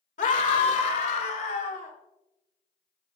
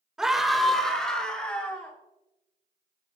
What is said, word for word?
(no speech)